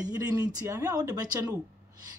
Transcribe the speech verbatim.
yire ni nti ahwe a wo de be che no